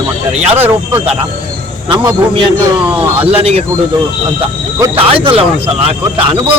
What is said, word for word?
ಮಾಡ್ತಾರೆ. ಯಾರು ಒಪ್ಕೊಳ್ತಾರ ನಮ್ಮ ಭೂಮಿಯನ್ನು ಅಲ್ಲನಿಗೆ ಕೊಡುದು ಅಂತ? ಕೊಟ್ಟ ಆಯ್ತಲ್ಲ ಒಂದ್ಸಲ, ಕೊಟ್ಟ ಅನುಭವ